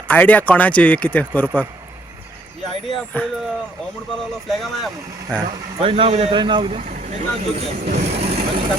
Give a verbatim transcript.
idea कोणाची कितें करपाक ही आयडिया पयलो हो म्हणपाक लागलो फ्लॅगा माया म्हणून थंय नांव कितें थंय नांव कितें